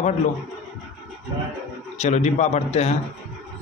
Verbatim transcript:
भर लो। चलो डिब्बा भरते हैं।